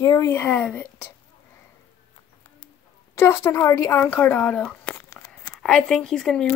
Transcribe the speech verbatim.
here we have it. Justin Hardy on-card auto. I think he's going to be